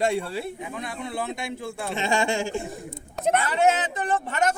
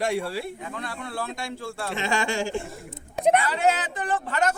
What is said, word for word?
তাই হবে এখন এখন লং টাইম চলতে হবে আরে এত লোক ভাড়া